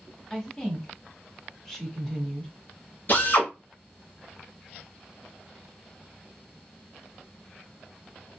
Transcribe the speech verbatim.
I think, she continued,